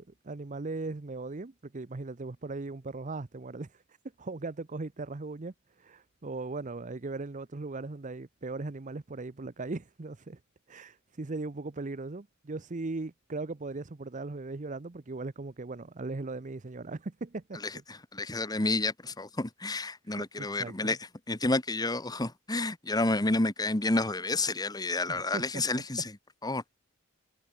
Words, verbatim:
animales me odien, porque imagínate, vos por ahí un perro ¡ah! Te muerde, o un gato coge y te rasguña, o bueno, hay que ver en otros lugares donde hay peores animales por ahí por la calle, entonces sí sería un poco peligroso. Yo sí creo que podría soportar a los bebés llorando, porque igual es como que, bueno, aléjelo de mí, señora. Aleje- Aléjese de mí ya, por favor. No lo quiero ver. Me Exacto. le- Encima que yo, yo no, me- a mí no me caen bien los bebés, sería lo ideal, la verdad. Aléjense, aléjense, por favor.